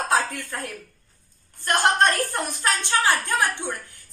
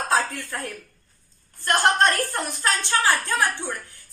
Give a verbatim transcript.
पाटील साहेब सहकारी संस्थांच्या माध्यमातून